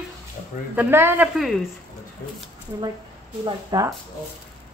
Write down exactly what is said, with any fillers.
Approved. The man approves. We like, we like that.